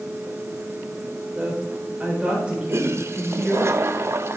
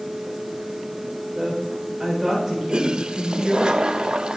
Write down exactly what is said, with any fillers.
So I got to keep the computer